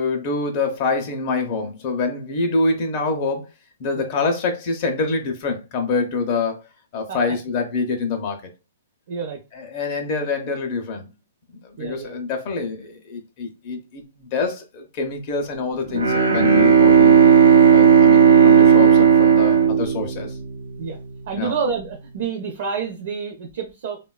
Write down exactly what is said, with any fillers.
do the fries in my home. So when we do it in our home, the, the color structure is entirely different compared to the uh, fries that we get in the market. You're right. And, and they're entirely different Yeah, because uh, definitely it, it, it, it does chemicals and all the things when we order, uh, I mean, from the shops and from the other sources. yeah. And you Yeah. know that the the fries, the, the chips of